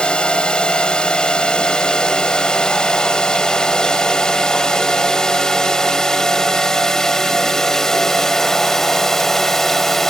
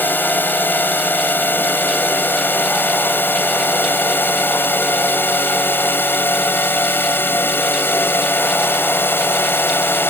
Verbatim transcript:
(no speech)